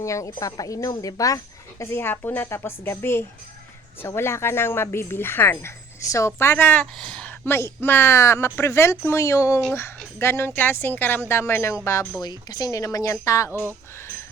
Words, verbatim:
niyang ipapainom, 'di ba? Kasi hapon na tapos gabi. So wala ka nang mabibilhan. So para ma ma ma-prevent mo yung ganun klaseng karamdaman ng baboy kasi hindi naman yan tao.